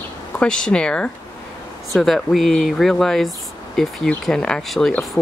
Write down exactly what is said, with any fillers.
questionnaire so that we realize if you can actually afford